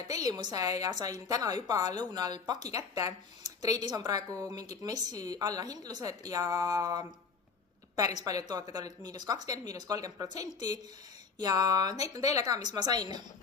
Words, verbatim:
tellimuse ja sain täna juba lõunal paki kätte. Treidis on praegu mingid messi allahindlused ja päris paljud tooted olid miinus kakskümmend, miinus kolmkümmend protsenti ja näitan teile ka, mis ma sain.